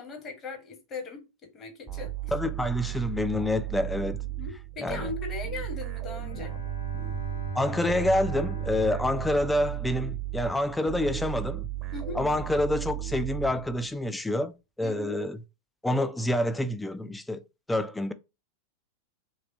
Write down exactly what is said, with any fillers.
Sonra tekrar isterim gitmek için. Tabii paylaşırım memnuniyetle, evet. Peki yani, Ankara'ya geldin mi daha önce? Ankara'ya geldim. Ee, Ankara'da benim, yani Ankara'da yaşamadım. Hı hı. Ama Ankara'da çok sevdiğim bir arkadaşım yaşıyor. Ee, onu ziyarete gidiyordum işte dört gün.